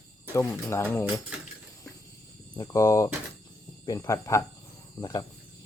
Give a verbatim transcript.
ต้มหนังหมูแล้วก็เป็นผัดผักนะครับ